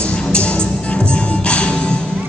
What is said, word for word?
(no speech)